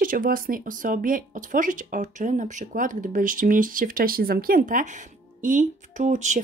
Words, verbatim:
o własnej osobie, otworzyć oczy, na przykład gdy byliście, mieliście wcześniej zamknięte, i wczuć się